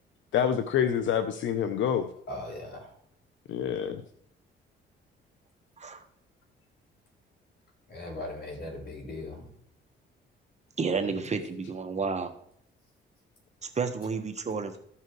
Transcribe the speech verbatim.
That was the craziest I ever seen him go. Oh yeah. Yeah. Everybody made that a big deal. Yeah, that nigga fifty be going wild. Especially when he be trolling